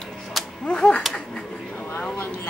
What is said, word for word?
Wow,